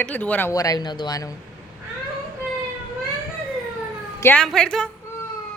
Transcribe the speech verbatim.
એટલે જ ઓરા ઓરાવી ન દવાનું ક્યાં આમ ફેરતો